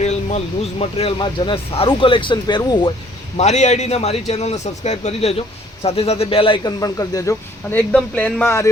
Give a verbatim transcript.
મટીરિયલમાં loose મટીરિયલમાં જેને સારું collection પહેરવું હોય મારી આઈડીને મારી ચેનલને સબસ્ક્રાઈબ કરી લેજો, સાથે સાથે બેલ આઇકન પણ કરી દેજો અને એકદમ પ્લેનમાં આ